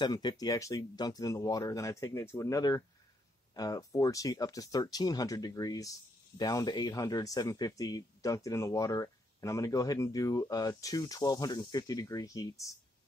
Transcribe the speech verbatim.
seven fifty, actually dunked it in the water. Then I've taken it to another uh, forage seat up to thirteen hundred degrees, down to eight hundred, seven fifty, dunked it in the water. And I'm going to go ahead and do uh, two twelve fifty degree heats